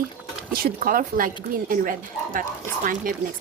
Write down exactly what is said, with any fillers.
It should colorful like green and red, but it's fine, maybe next